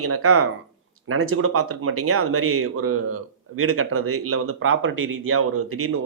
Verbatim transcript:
பார்த்தீங்கன்னாக்கா நினச்சி கூட பார்த்துருக்க மாட்டீங்க. அது மாதிரி ஒரு வீடு கட்டுறது இல்லை வந்து ப்ராப்பர்ட்டி ரீதியாக ஒரு திடீர்னு